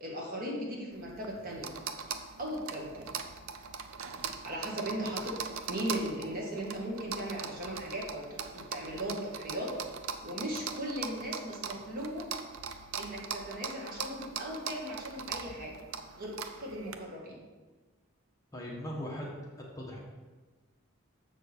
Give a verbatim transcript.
الاخرين بتيجي في المرتبه الثانيه او الثالثه على حسب انت حاطط مين الناس اللي انت ممكن تعمل عشانهم حاجات او تعمل لهم تضحيات، ومش كل الناس مستحلوهم انك تتنازل عشانهم او تعمل عشانهم اي حاجه غير كل المقربين. طيب ما هو حد التضحيه؟